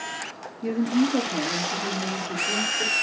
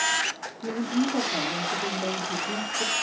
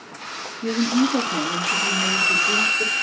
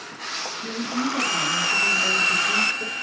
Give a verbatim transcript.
Während dieser Zeit entsteht ein neues System